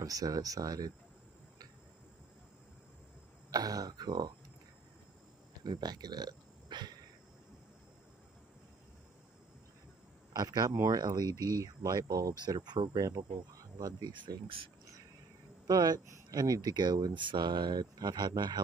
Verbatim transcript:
I'm so excited. Oh, cool. Let me back it up. I've got more L E D light bulbs that are programmable. I love these things. But I need to go inside. I've had my help.